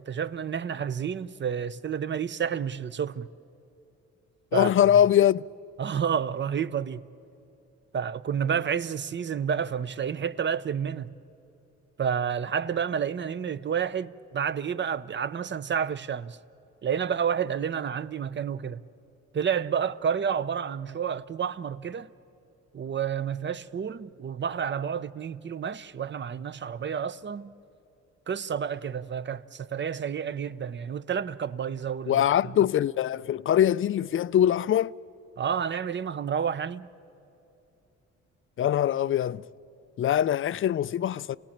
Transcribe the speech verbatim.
اكتشفنا ان احنا حاجزين في ستيلا دي ماري الساحل مش السخنه. يا نهار ابيض. اه رهيبه دي. فكنا بقى في عز السيزون بقى، فمش لاقيين حته بقى تلمنا، فلحد بقى ما لقينا نمرة واحد. بعد ايه بقى، قعدنا مثلا ساعه في الشمس، لقينا بقى واحد قال لنا انا عندي مكان وكده. طلعت بقى القريه عباره عن شقق طوب احمر كده، وما فيهاش بول، والبحر على بعد اتنين كيلو مشي، واحنا ما عندناش عربيه اصلا. قصه بقى كده، فكانت سفريه سيئه جدا يعني، والتلاجه كانت بايظه وال... وقعدتوا في ال- في القريه دي اللي فيها الطوب الاحمر؟ اه هنعمل ايه، ما هنروح يعني. يا نهار ابيض. لا انا اخر مصيبه حصلت